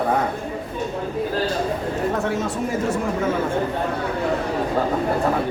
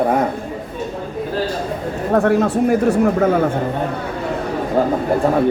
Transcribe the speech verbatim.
ಅಲ್ಲ ಸರ್, ಇನ್ನು ಸುಮ್ಮನೆ ಇದ್ರು ಸುಮ್ಮನೆ ಬಿಡಲ್ಲ ಸರ್. ನಮ್ಮ ಕೆಲಸ